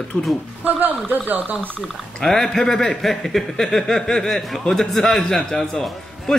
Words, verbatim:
兔兔会不会我们就只有动四百？哎，呸呸呸呸呸呸！我就知道你想讲什么。不